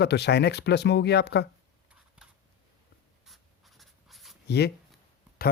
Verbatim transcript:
तो sine x plus में हो गया आपका, ये